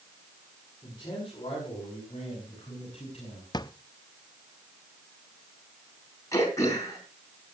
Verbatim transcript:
Intense rivalry ran between the two towns.